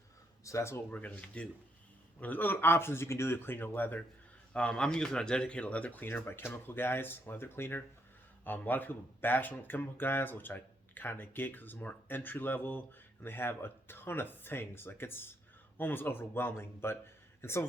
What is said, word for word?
So that's what we're going to do. There's other options you can do to clean your leather. Um, I'm using a dedicated leather cleaner by Chemical Guys leather cleaner. Um, a lot of people bash on Chemical Guys, which I kind of get because it's more entry level and they have a ton of things. Like, it's almost overwhelming. But in some